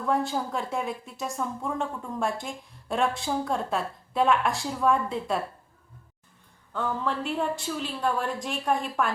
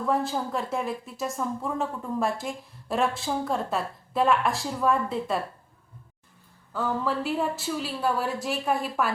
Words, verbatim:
भगवान शंकर त्या व्यक्तीच्या संपूर्ण कुटुंबाचे रक्षण करतात, त्याला आशीर्वाद देतात. मंदिरात शिवलिंगावर जे काही पाणी